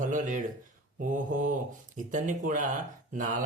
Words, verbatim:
లేడు. ఓహో, ఇతన్ని కూడా నాలా